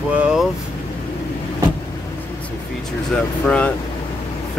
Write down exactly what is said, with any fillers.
twelve. Some features up front.